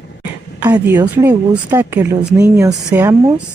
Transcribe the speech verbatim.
¿A Dios le gusta que los niños seamos